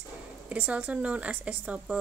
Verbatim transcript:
It is also known as estoppel.